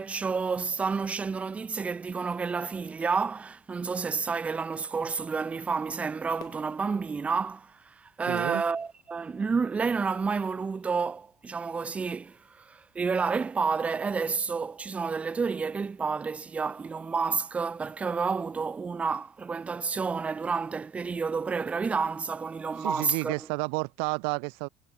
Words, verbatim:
stanno uscendo notizie che dicono che la figlia, non so se sai che l'anno scorso, due anni fa mi sembra, ha avuto una bambina, Sì. eh, l- lei non ha mai voluto, diciamo così, rivelare il padre e adesso ci sono delle teorie che il padre sia Elon Musk perché aveva avuto una frequentazione durante il periodo pre-gravidanza con Elon Sì, sì, sì, che è Musk. stata portata, che è stata